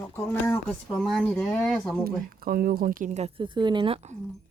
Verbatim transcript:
ของหน้าก็สิประมาณนี้แหละสมุกเลยของอยู่ของกินก็คือๆเนี่ยเนาะ